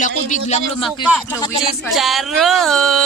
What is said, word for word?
Naku, biglang lumaki si Chloe. Charo!